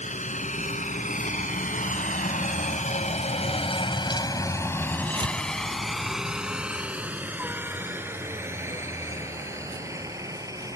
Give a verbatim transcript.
(no speech)